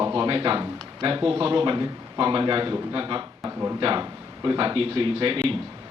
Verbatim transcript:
สพ.แม่จันทร์และผู้เข้าร่วมฟังบรรยายสรุปทุกท่านครับสนับสนุนจากบริษัท อี ทรี Trading